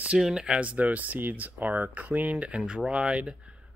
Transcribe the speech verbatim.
soon as those seeds are cleaned and dried,